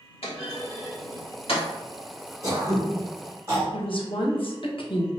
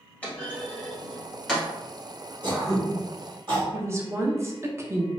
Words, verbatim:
There was once a king